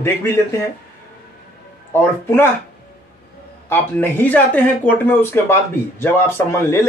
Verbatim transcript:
देख भी लेते हैं और पुनः आप नहीं जाते हैं कोर्ट में, उसके बाद भी जब आप सम्मन ले